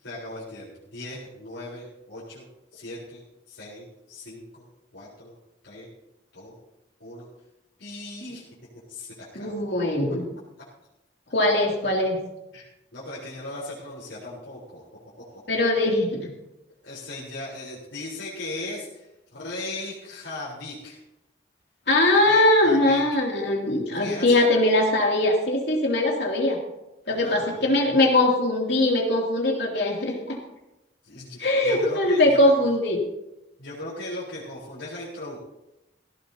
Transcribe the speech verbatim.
Se acabó el tiempo. diez, nueve, ocho, siete, seis, cinco, cuatro, tres, dos, uno. Y se acabó. Bueno. ¿Cuál es? ¿Cuál es? No, pero es que yo no la sé pronunciar tampoco. Pero de... Este, ya, eh, dice que es Reykjavik. Ah, Reykjavik. Fíjate, me la sabía. Sí, sí, sí, me la sabía. Lo que pasa es que me, me confundí, me confundí porque... me confundí. Yo creo que lo que confunde es la, intro,